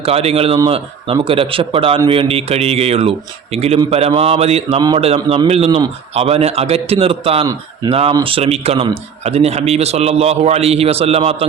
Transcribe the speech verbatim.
കാര്യങ്ങളിൽ നിന്ന് നമുക്ക് രക്ഷപ്പെടാൻ വേണ്ടി കഴിയുകയുള്ളൂ. എങ്കിലും പരമാവധി നമ്മുടെ നമ്മിൽ നിന്നും അവനെ അകറ്റി നിർത്താൻ നാം ശ്രമിക്കണം. അതിന് ഹബീബ് സല്ലല്ലാഹു അലൈഹി വസല്ലമ